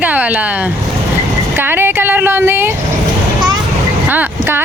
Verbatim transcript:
కావాలా? కార్ ఏ కలర్లో ఉంది? కార్